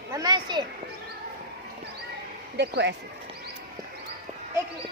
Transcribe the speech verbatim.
मैं ऐसे देखो ऐसे एक